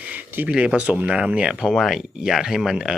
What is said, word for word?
ที่พี่เลผสมน้ำเนี่ยเพราะว่าอยากให้มันเอ่